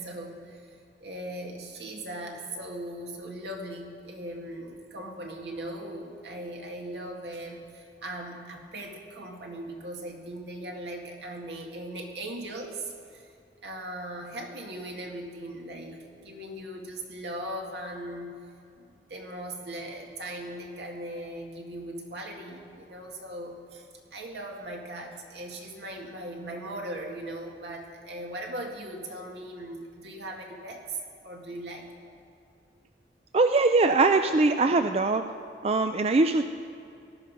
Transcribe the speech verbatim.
So uh, she's a so so lovely um, company. You know, I I love um, um, a pet company because I think they are like an, an angels uh, helping you in everything, like giving you just love and the most uh, time they can uh, give you with quality, you know. So I love my cat. Uh, she's my, my, my mother, you know. But uh, what about you? Tell me, mm, do you have any pets or do you like? Oh yeah, yeah. I actually I have a dog. Um, and I usually